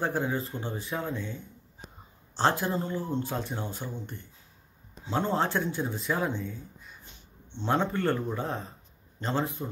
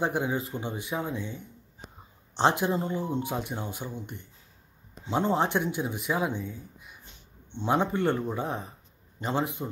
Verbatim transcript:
దగ్గర నేర్చుకున్న విషయాలని ఆచరణలో ఉంచాల్సిన అవసరం ఉంది. మనం ఆచరించిన విషయాలని మన పిల్లలు కూడా గమనిస్తూ